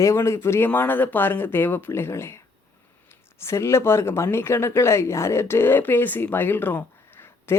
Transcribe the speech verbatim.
தேவனுக்கு பிரியமானதை பாருங்கள் தேவ பிள்ளைகளே. செல்ல பாருங்கள், மணிக்கணக்கில் யார்கிட்டயே பேசி மகிழ்கிறோம்.